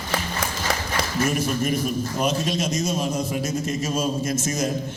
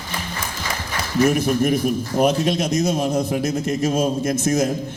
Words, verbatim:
beautiful beautiful വാക്കുകൾക്ക് അതീതമാണ് ഫ്രണ്ടിൽ നിന്ന് കേൾക്കുമ്പോൾ ക്യാൻ സീ ദാറ്റ്